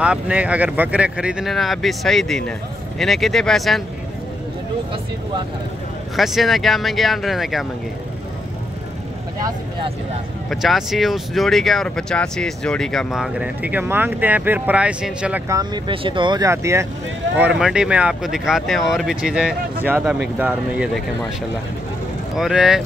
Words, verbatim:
आपने अगर बकरे खरीदने ना अभी सही दिन है। इन्हें कितने पैसे खस्से ना क्या मांगे आंड्रे ना क्या मांगे? पचासी उस जोड़ी का और पचासी इस जोड़ी का मांग रहे हैं। ठीक है, मांगते हैं फिर प्राइस इंशाल्लाह काम ही पेशी तो हो जाती है और मंडी में आपको दिखाते हैं और भी चीज़ें ज़्यादा मिकदार में। ये देखें माशाल्लाह। और